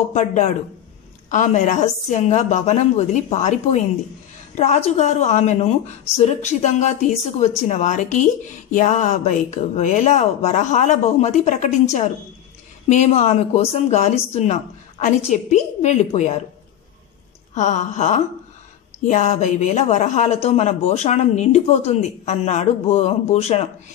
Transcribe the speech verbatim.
కోప్పడ్డాడు. ఆమె రహస్యంగా భవనం వదిలి పారిపోయింది. రాజుగారు ఆమెను సురక్షితంగా తీసుకువచ్చిన వారికి యాభై వేల వరహాల బహుమతి ప్రకటించారు. మేము ఆమె కోసం గాలిస్తున్నాం అని చెప్పి వెళ్ళిపోయారు. ఆహా, యాభై వేల వరహాలతో మన భూషణం నిండిపోతుంది అన్నాడు భూషణం.